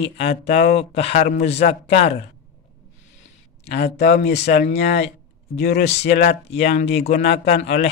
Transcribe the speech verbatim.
atau kahar muzakkar, atau misalnya jurus silat yang digunakan oleh